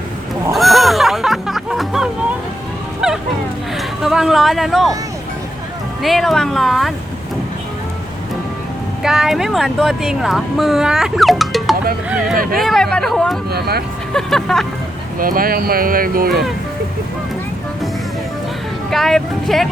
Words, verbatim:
ระวังร้อนนะลูกนี่ระวังร้อนกายไม่เหมือนตัวจริงเหรอเหมือนนี่ไปประท้วงเหมือนไหมเหมือนไหมยังมันแรงดูอยู่กายเช็ค